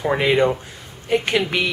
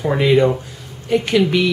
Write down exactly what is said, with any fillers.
tornado. It can be